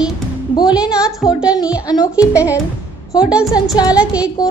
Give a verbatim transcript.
Bholenath hotel ની अनोखी पहल होटल संचालके